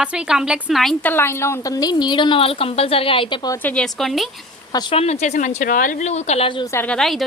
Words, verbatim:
Vasavi complex ninth లైన్లో ఉంటుంది. Need ఉన్న వాళ్ళు కంపల్సరీగా అయితే పర్చేజ్ చేసుకోండి. ఫస్ట్ వన్ వచ్చేసి మంచి రాయల్ బ్లూ కలర్ చూసారు కదా, ఇది